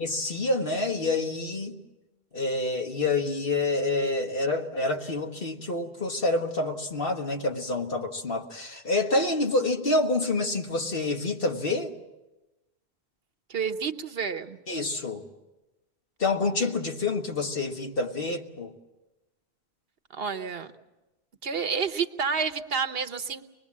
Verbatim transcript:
conhecia, né? E aí, é, e aí é, é, era, era aquilo que, que, o, que o cérebro estava acostumado, né? Que a visão estava acostumada. É, Tayane, vo- e tem algum filme assim que você evita ver? Que eu evito ver. Isso. Tem algum tipo de filme que você evita ver? Pô? Olha, que eu evitar, evitar mesmo assim.